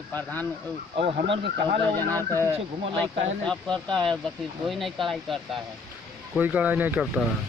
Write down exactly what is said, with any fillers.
प्रधान अब हमन के कहाँ ले जाना है, पीछे घूमने लायक है, सब करता है, बाकी कोई नहीं कड़ाई करता है, कोई कड़ाई नहीं करता है।